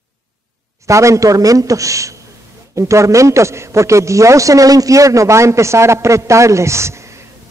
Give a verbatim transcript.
Estaba en tormentos, en tormentos, porque Dios en el infierno va a empezar a apretarles